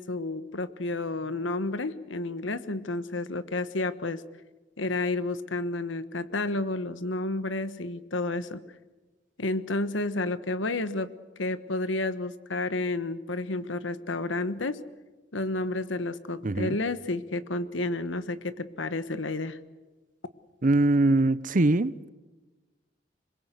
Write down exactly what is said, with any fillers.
su propio nombre en inglés, entonces lo que hacía pues era ir buscando en el catálogo los nombres y todo eso. Entonces a lo que voy es lo que podrías buscar en, por ejemplo, restaurantes, los nombres de los Ujú. cócteles y qué contienen, no sé qué te parece la idea. Mm, sí,